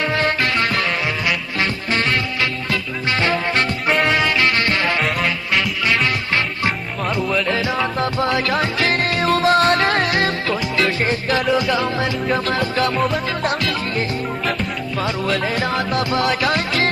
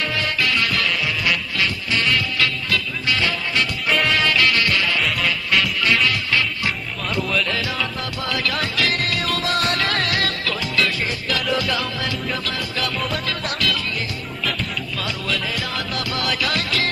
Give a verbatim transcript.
ማርወለና ጠፋጫንቺን ውባለም ቆንጆ ሸጋሎ ጋር መልከ መልካም ውበት ላንቺ ማርወለና ጠፋጫንቺ